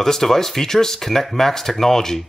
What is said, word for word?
This device features Connect Max technology,